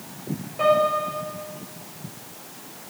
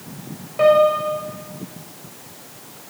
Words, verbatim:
(no speech)